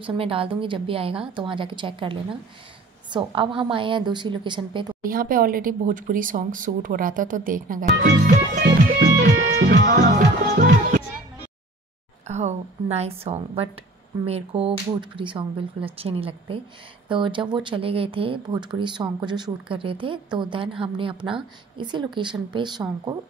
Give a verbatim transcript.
Description में डाल दूँगी, जब भी आएगा तो वहाँ जाके चेक कर लेना। सो so, अब हम आए हैं दूसरी लोकेशन पे। तो यहाँ पे ऑलरेडी भोजपुरी सॉन्ग शूट हो रहा था, तो देखना गाइस। हो नाइस सॉन्ग, बट मेरे को भोजपुरी सॉन्ग बिल्कुल अच्छे नहीं लगते। तो जब वो चले गए थे भोजपुरी सॉन्ग को जो शूट कर रहे थे, तो देन हमने अपना इसी लोकेशन पे सॉन्ग को